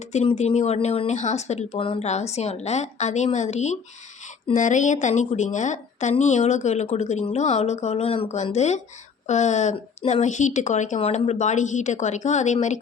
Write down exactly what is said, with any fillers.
திரும்பி திரும்பி உடனே உடனே ஹாஸ்பிட்டல் போகணுன்ற அவசியம் இல்லை. அதே மாதிரி நிறைய தண்ணி குடிங்க. தண்ணி எவ்வளோக்கு எவ்வளோ கொடுக்குறீங்களோ அவ்வளோக்கு அவ்வளோ நமக்கு வந்து நம்ம ஹீட்டு குறைக்கும், உடம்புல பாடி ஹீட்டை குறைக்கும். அதே மாதிரி